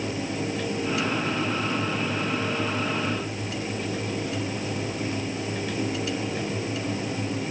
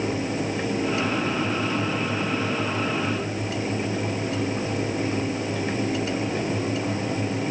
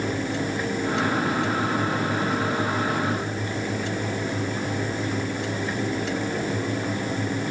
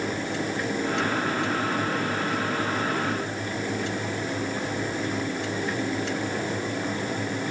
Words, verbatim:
(no speech)